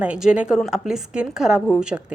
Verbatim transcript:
नाही, जेणेकरून आपली स्किन खराब होऊ शकते.